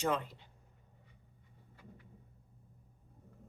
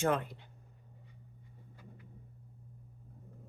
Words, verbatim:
join.